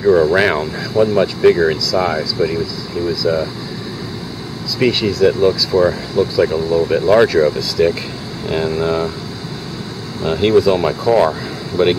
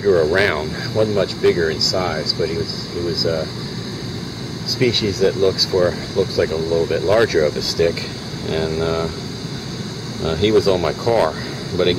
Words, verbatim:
around. Wasn't much bigger in size, but he was he was a species that looks for looks like a little bit larger of a stick, and uh, uh, he was on my car. But again,